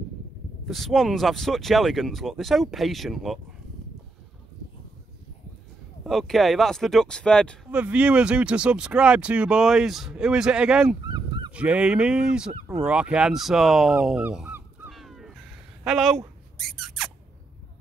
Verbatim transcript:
The swans have such elegance, look, they're so patient, look. Okay, that's the ducks fed. The viewers who to subscribe to, boys. Who is it again? Jamie's Rock and Soul. Hello.